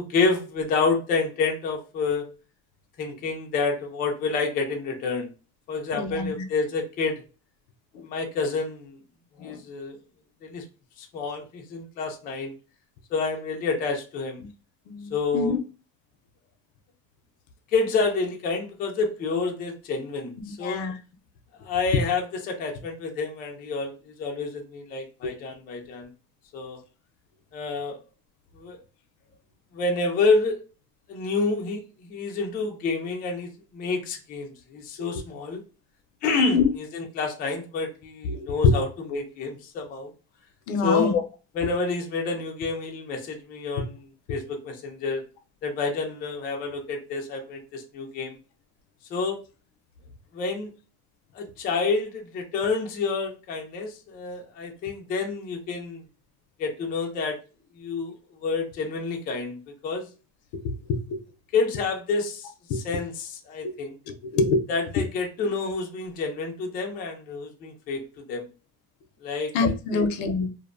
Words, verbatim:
give without the intent of uh, thinking that what will I get in return. For example, if Yes. there's a kid, my cousin, he's uh, really s- small, he's in class nine, so I'm really attached to him. So Mhm. kids are really kind because they're pure, they're genuine. So Yeah. I have this attachment with him, and he al- he's always with me like Bhaijan, Bhaijan. So uh, wh- whenever new he he's into gaming and he makes games. He's so small. He's in class ninth, but he knows how to make games somehow. So Wow. whenever he's made a new game, he'll message me on Facebook Messenger that Bhaijan, uh, have a look at this. I've made this new game. So when a child returns your kindness, uh, I think then you can get to know that you were genuinely kind, because kids have this sense, I think, that they get to know who's being genuine to them and who's being fake to them. Like they, Absolutely.